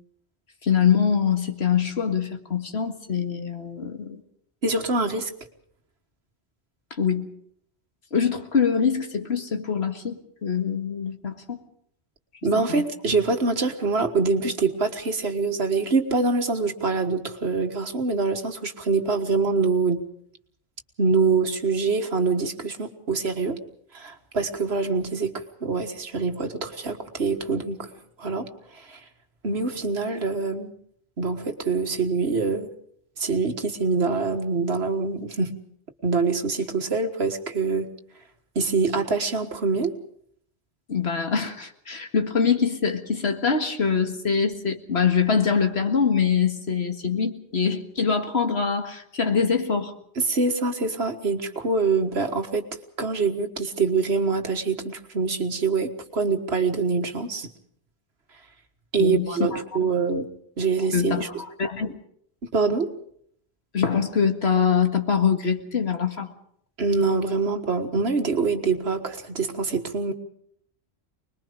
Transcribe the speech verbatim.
Finalement, c'était un choix de faire confiance et euh, C'est surtout un risque. oui. Je trouve que le risque, c'est plus pour la fille que le garçon. Je Bah sais en pas. fait, je vais pas te mentir que moi, au début, j'étais pas très sérieuse avec lui. Pas dans le sens où je parlais à d'autres euh, garçons, mais dans le sens où je prenais pas vraiment nos, nos sujets, enfin nos discussions au sérieux. Parce que voilà, je me disais que, ouais, c'est sûr, il y a d'autres filles à côté et tout, donc euh, voilà. Mais au final, euh, bah, en fait, euh, c'est lui, euh, c'est lui qui s'est mis dans la- dans la- dans les soucis tout seul parce que il s'est attaché en premier. Ben, le premier qui s- qui s'attache, euh, c'est, c'est, ben, je vais pas dire le perdant, mais c'est, c'est lui qui, est- qui doit apprendre à faire des efforts. C'est ça, c'est ça. Et du coup, euh, bah, en fait, quand j'ai vu qu'il s'était vraiment attaché et tout, du coup, je me suis dit, ouais, pourquoi ne pas lui donner une chance? Et Et voilà, du finalement, coup, euh, j'ai que laissé t'as les pas choses. regretté. Pardon? Je pense que t'as, t'as pas regretté vers la fin. Non, vraiment pas. On a eu des hauts et des bas, que la distance et tout.